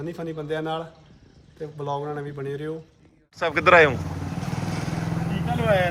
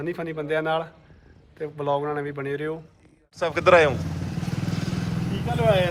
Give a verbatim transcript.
Funny funny ਬੰਦਿਆਂ ਨਾਲ ਤੇ ਬਲੌਗ ਨਾਲ ਵੀ ਬਣੇ ਰਹੋ। ਸਭ ਕਿੱਧਰ ਆਏ ਹੋ? ਟੀਕਾ ਲਵਾਇਆ